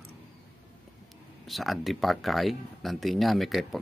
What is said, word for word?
saat dipakai nantinya